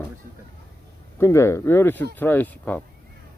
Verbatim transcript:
근데 웨어리스 트라이시캅